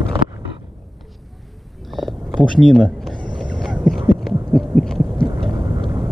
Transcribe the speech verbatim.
Пушнина.